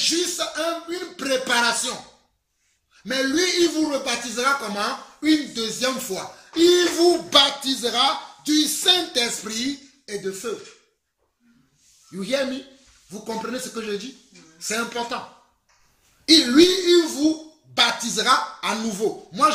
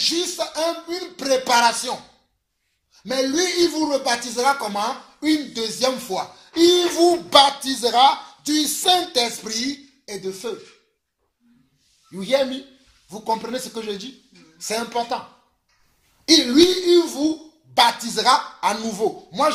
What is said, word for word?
juste un, une préparation. Mais lui, il vous rebaptisera comment? Une deuxième fois. Il vous baptisera du Saint-Esprit et de feu. You hear me? Vous comprenez ce que je dis? C'est important. Et lui, il vous baptisera à nouveau. Moi,